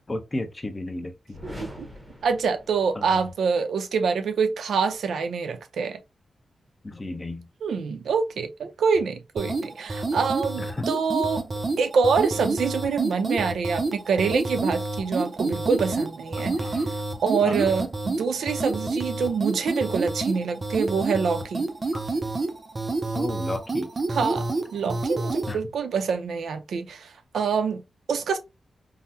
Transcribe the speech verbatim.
उतनी अच्छी भी नहीं लगती। अच्छा, तो हाँ। आप उसके बारे में कोई खास राय नहीं रखते हैं? जी नहीं। हम्म, ओके। कोई नहीं, कोई नहीं। अम तो एक और सब्जी जो मेरे मन में आ रही है, आपने करेले की बात की जो आपको बिल्कुल पसंद नहीं है, और हाँ। अ, दूसरी सब्जी जो मुझे बिल्कुल अच्छी नहीं लगती है वो है लौकी। ओ लौकी। हाँ, लौकी मुझे बिल्कुल पसंद नहीं आती। अम उसका